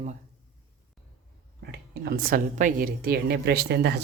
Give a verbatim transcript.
ನೋಡಿ ಇನ್ನೊಂದು ಸ್ವಲ್ಪ ಈ ರೀತಿ ಎಣ್ಣೆ ಬ್ರಷ್ದಿಂದ